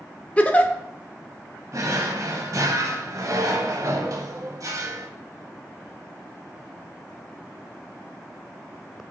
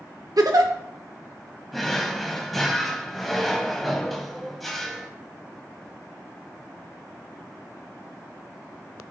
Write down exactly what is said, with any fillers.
(no speech)